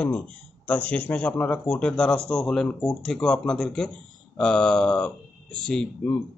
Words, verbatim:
হয়নি, তা শেষমেশ আপনারা কোর্টের দ্বারস্থ হলেন, কোর্ট থেকেও আপনাদেরকে সেই